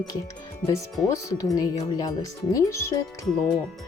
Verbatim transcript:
Без посуду не являлось ні житло,